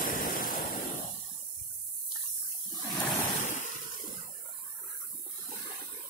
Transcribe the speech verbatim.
(no speech)